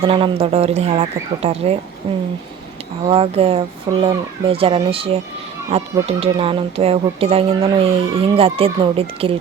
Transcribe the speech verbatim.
ಅದನ್ನು ನಮ್ಮ ದೊಡ್ಡವ್ರಿಗೆ ಹೇಳಾಕತ್ಬಿಟ್ಟಾರ್ರಿ. ಅವಾಗ ಫುಲ್ ಬೇಜಾರು ಅನಿಸಿ ಹತ್ಬಿಟ್ಟಿನಿ ರೀ. ನಾನಂತೂ ಹುಟ್ಟಿದಾಗಿಂದನೂ ಹಿಂಗೆ ಹತ್ತಿದ್ದು ನೋಡಿದ್ಕಿಲ್ಲ